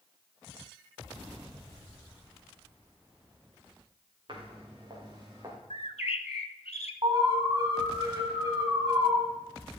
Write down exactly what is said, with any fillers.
(no speech)